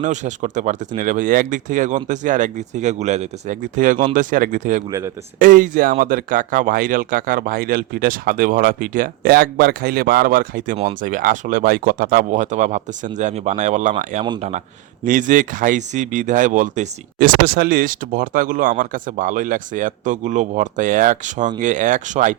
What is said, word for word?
মনেও শেষ করতে পারতেছি না রে ভাই, একদিক থেকে গন্তেছি আর একদিক থেকে গুলে যাইতেছে, একদিক থেকে গন্তেছি আর একদিক থেকে গুলে যাইতেছে। এই যে আমাদের কাকা ভাইরাল কাকার ভাইরাল পিঠা, স্বাদে ভরা পিঠা, একবার খাইলে বারবার খাইতে মন চাইবে। আসলে ভাই কথাটা হয়তো বা ভাবতেছেন যে আমি বানাই বললাম, এমনটা না, নিজে খাইছি বিধায় বলতেছি। স্পেশালিস্ট ভর্তাগুলো আমার কাছে ভালোই লাগছে, এতগুলো ভর্তা একসঙ্গে একশো